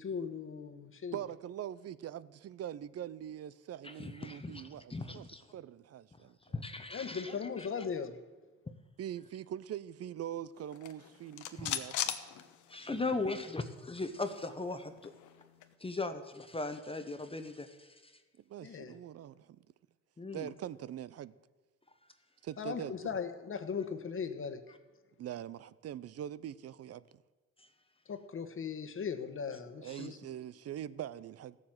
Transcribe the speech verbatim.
تونو شنو بارك الله فيك يا عبد. فين قال لي قال لي الساعي من منو واحد راسك فر الحاج فهمت. انت الكرموز راديو في في كل شيء، في لوز كرموز في اللي تبيه. هذا هو اصبر جيب افتح واحد تجاره تشبح فيها انت هذه ربيني ده ماشي الامور اهو الحمد لله. داير كنترني الحق ستة ساعي ناخذ منكم في العيد بالك. لا مرحبتين بالجوده بيك يا اخوي عبده. تفكروا في شعير ولا اي شعير باع لي الحق